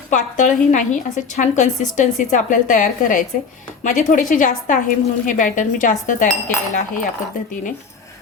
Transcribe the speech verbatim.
पातळही नाही, असं छान कन्सिस्टन्सीचं आपल्याला तयार करायचं आहे. माझे थोडेसे जास्त आहे म्हणून हे बॅटर मी जास्त तयार केलेलं आहे या पद्धतीने.